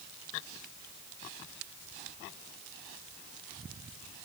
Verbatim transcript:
(no speech)